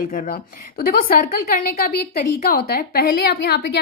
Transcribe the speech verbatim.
कर रहा हूँ। तो देखो सर्कल करने का भी एक तरीका होता है। पहले आप यहाँ पे क्या